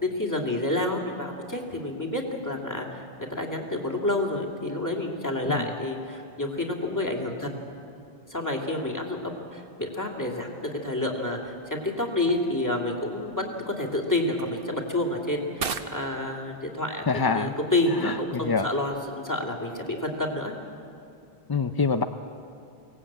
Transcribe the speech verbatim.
Đến khi giờ nghỉ giải lao mình vào mình check thì mình mới biết được rằng là người ta đã nhắn từ một lúc lâu rồi, thì lúc đấy mình trả lời lại thì nhiều khi nó cũng gây ảnh hưởng thật. Sau này khi mà mình áp dụng các biện pháp để giảm được cái thời lượng mà xem TikTok đi thì, ờ, mình cũng vẫn có thể tự tin được là mình sẽ bật chuông ở trên, à, điện thoại ở trên, ờ, công ty và cũng Mình không hiểu. sợ lo sợ là mình sẽ bị phân tâm nữa. Ừm, khi mà bạn